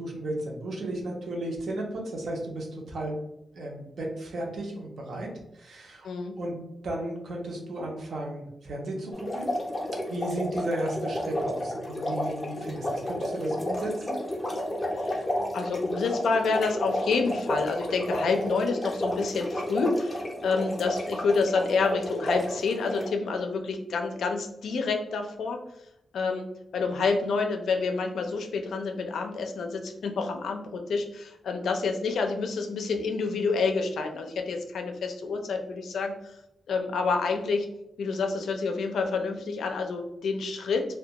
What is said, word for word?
duschen willst, dann dusche dich natürlich, Zähne putzen, das heißt, du bist total, ähm, bettfertig und bereit. Mhm. Und dann könntest du anfangen, Fernsehen zu gucken. Wie sieht dieser erste Schritt aus? Wie wie findest du das? Könntest du das umsetzen? Also umsetzbar wäre das auf jeden Fall. Also ich denke, halb neun ist noch so ein bisschen früh. Ähm, das, ich würde das dann eher Richtung halb zehn also tippen, also wirklich ganz, ganz direkt davor. Ähm, weil um halb neun, wenn wir manchmal so spät dran sind mit Abendessen, dann sitzen wir noch am Abendbrottisch. Ähm, das jetzt nicht, also ich müsste es ein bisschen individuell gestalten. Also ich hätte jetzt keine feste Uhrzeit, würde ich sagen. Ähm, aber eigentlich, wie du sagst, das hört sich auf jeden Fall vernünftig an. Also den Schritt